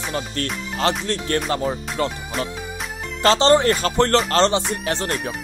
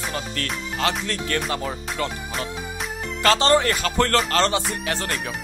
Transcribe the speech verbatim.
চনত দি আগলি গেম নামৰ গ্ৰন্থখনত। কাটাৰৰ এই সাফল্যৰ আঁৰত আছিল এজনেই ব্যক্তি।